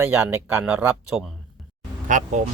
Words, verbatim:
ญาณในการรับชมครับผม